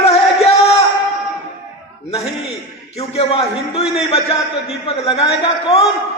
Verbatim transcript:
रह गया नहीं, क्योंकि वह हिंदू ही नहीं बचा तो दीपक लगाएगा कौन?